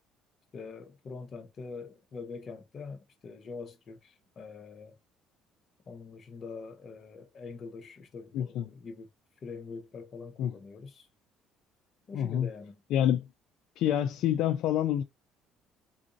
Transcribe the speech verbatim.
İşte frontend'de ve backend'de işte JavaScript, e, onun dışında e, Angular işte Güzel. gibi framework'ler falan kullanıyoruz. O Hı şekilde hı. yani. Yani P L C'den falan